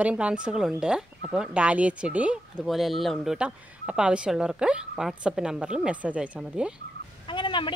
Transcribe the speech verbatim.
Flowering പ്ലാന്റ്സുകളുണ്ട്. അപ്പോൾ dahlia ചെടി അതുപോലെ എല്ലാം ഉണ്ട് കേട്ടോ. അപ്പോൾ ആവശ്യമുള്ളവർക്ക് വാട്സപ്പ് നമ്പറിൽ മെസ്സേജ് അയച്ചാൽ മതിയേ. അങ്ങനെ നമ്മുടെ